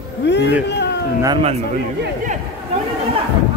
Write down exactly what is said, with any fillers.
Или нормально,